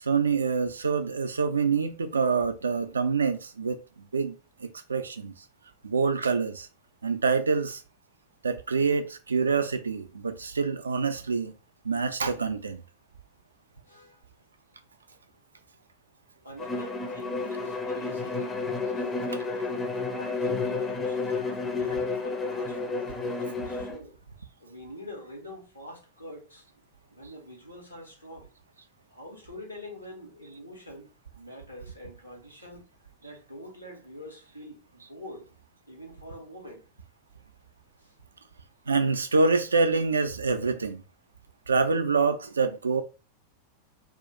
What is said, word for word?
So, ne- uh, so, so we need to co- th- thumbnails with big expressions, bold colors, and titles that creates curiosity but still honestly match the content. Another thing is balancing entertainment with emotional engagement in a show. In a show, we need a rhythm, fast cuts when the visuals are strong. How storytelling when emotion matters and transition that don't let viewers feel bored even for a moment. And storytelling is everything. Travel vlogs that go